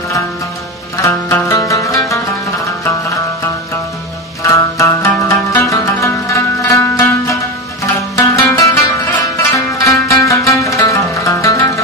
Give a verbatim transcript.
(no speech)